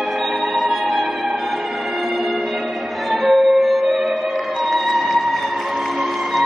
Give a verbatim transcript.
(no speech)